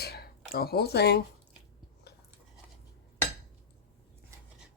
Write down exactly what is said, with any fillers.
The whole thing.